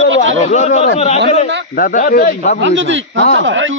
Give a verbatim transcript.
दादा बाबू